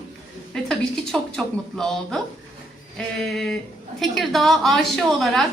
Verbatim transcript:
Ve tabii ki çok çok mutlu oldu. Ee, Tekirdağ aşığı olarak